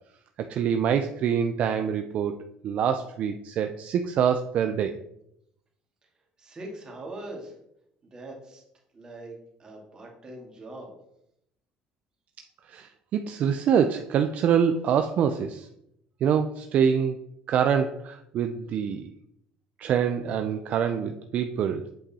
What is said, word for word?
Actually, my screen time report last week said six hours per day. Six hours? That's like a part time job. It's research, cultural osmosis, you know, staying current with the trend and current with people.